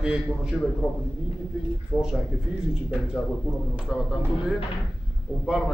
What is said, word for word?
e conosceva i propri limiti, forse anche fisici, perché c'era qualcuno che non stava tanto bene, un Parma